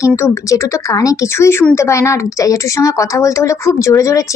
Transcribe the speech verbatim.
কিন্তু জেঠু তো কানে কিছুই শুনতে পায় না, আর জেঠুর সঙ্গে কথা বলতে হলে খুব জোরে জোরে